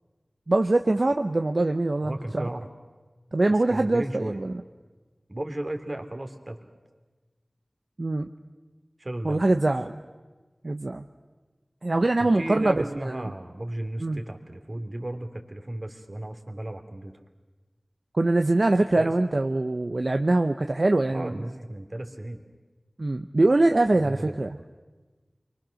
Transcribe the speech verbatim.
بابجي لايت كان فيها عرب؟ ده موضوع جميل والله، ما اه كان كنتش فيها عارف. عرب. طب هي بس موجوده كانوا لحد دلوقتي مهديين طيب شويه. ولا؟ بابجي لايت لا خلاص اتقفل. امم. شالوا والله اللعبه حاجه خالص. تزعل، حاجه تزعل. يعني لو جينا كان نعمل في مقارنه لعبه بين ال... اسمها بابجي نيو ستيت مم. على التليفون، دي برضه كانت تليفون بس، وانا اصلا بلعب على الكمبيوتر. كنا نزلناها على فكره انا كويسه. وانت و- ولعبناها وكانت حلوه اه يعني. نزلت من ثلاث سنين. امم. بيقولوا لي اتقفلت على نزلت فكره.